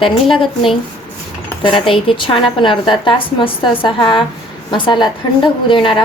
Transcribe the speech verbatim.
त्यांनी लागत नाही. तर आता इथे छान आपण अर्धा तास मस्त असा हा मसाला थंड होऊ देणार आहोत.